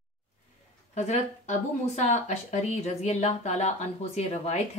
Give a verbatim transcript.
हजरत अबू मूसा अशअरी रजी अल्लाह ताला अन्हो से रवायत